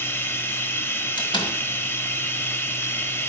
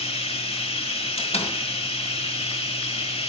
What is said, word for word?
(no speech)